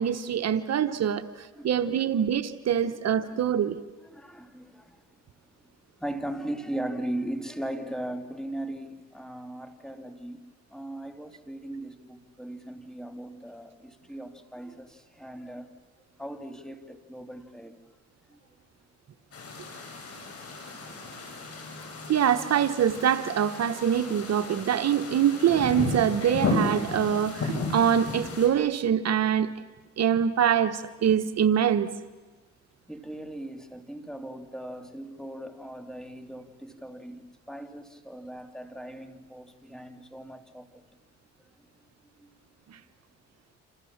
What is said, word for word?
history and culture. Every dish tells a story. I completely agree. It's like uh, culinary uh, archaeology. Uh, I was reading this book recently about the history of spices and uh, how they shaped global trade. Yeah, spices, that's a fascinating topic. The in- influence uh, they had uh, on exploration and empires is immense. It really is. I think about the Silk Road or the Age of Discovery. Spices uh, were the driving force behind so much of it.